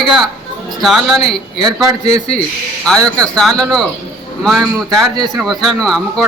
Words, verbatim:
స్టాళ్ళని ఏర్పాటు చేసి ఆ యొక్క స్టాళ్ళలో మేము తయారు చేసిన వస్త్రాలను అమ్ముకోవడం